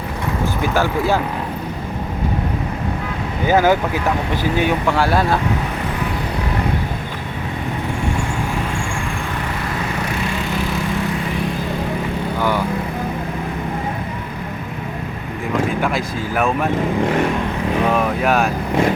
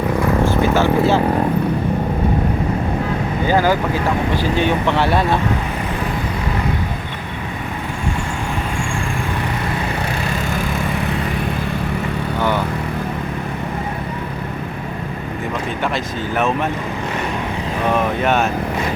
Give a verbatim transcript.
Hospital po yan. Ayan, oh, pakita ko po sa inyo yung pangalan, ha. Oh. Hindi makita kay silaw man. Oh, yan.